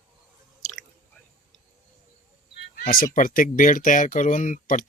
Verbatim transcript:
असं प्रत्येक बेड तयार करून प्रत्येक